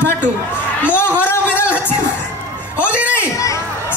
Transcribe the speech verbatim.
मो घर बिदल हो नहीं